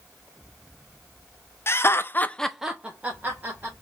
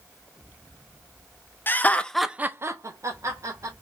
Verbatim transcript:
(no speech)